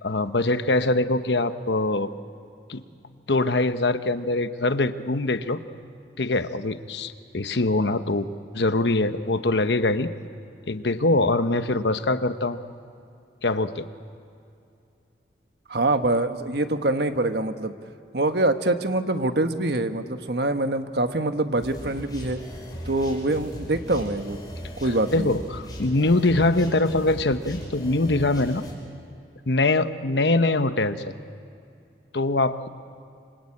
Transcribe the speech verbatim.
अ, budget का ऐसा देखो कि आप अ, दो दो ढाई हजार के अंदर एक घर देख रूम देख लो। ठीक है, अभी एसी होना तो जरूरी है, वो तो लगेगा ही। एक देखो और मैं फिर बस का करता हूँ, क्या बोलते हो? हाँ बस ये तो करना ही पड़ेगा मतलब। वो अगर अच्छे अच्छे मतलब होटल्स भी है, मतलब सुना है मैंने काफ़ी मतलब बजट फ्रेंडली भी है। तो वे देखता हूँ मैं वो, कोई बात नहीं। देखो, न्यू दिघा की तरफ अगर चलते हैं तो न्यू दिघा में ना नए नए नए होटल्स हैं। तो आप